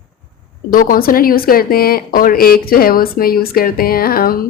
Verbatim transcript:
दो consonant use करते हैं और एक जो है वो उसमें यूज़ करते हैं हम